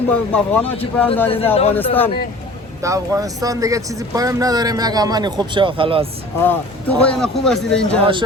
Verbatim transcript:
افغانا چی پیام دارید افغانستان؟ در افغانستان دیگه چیزی پایم نداریم، یک امانی خوب شو خلاص. آه تو خواهی خوب هستی اینجا.